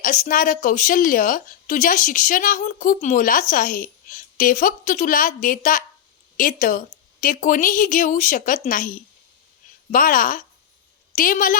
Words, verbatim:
असणारं कौशल्य तुझ्या शिक्षणाहून खूप मोलाचं आहे. ते फक्त तुला देता येतं, ते कोणीही घेऊ शकत नाही. बाळा, ते मला